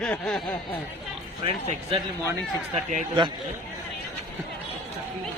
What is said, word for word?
friends exactly morning six thirty అయితే